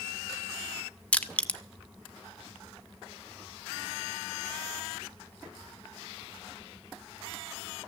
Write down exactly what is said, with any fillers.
(no speech)